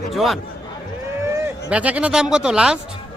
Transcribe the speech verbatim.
জোয়ান বেচা কেনা দাম কত লাস্ট?